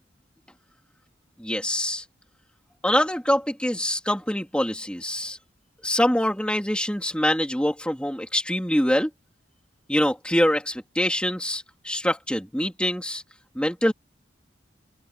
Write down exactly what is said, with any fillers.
Yes. Another topic is company policies. Some organizations manage work from home extremely well. You know, clear expectations, structured meetings, mental